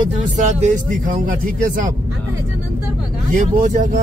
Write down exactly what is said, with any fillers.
दूसरा देश दिखाऊंगा, ठीक है साहब। ये वो जगह